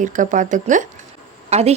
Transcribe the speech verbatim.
இருக்கா பார்த்துக்குங்க. அதிக